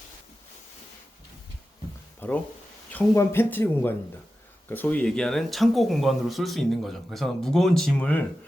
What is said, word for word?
바로 현관 팬트리 공간입니다. 그러니까 소위 얘기하는 창고 공간으로 쓸 수 있는 거죠. 그래서 무거운 짐을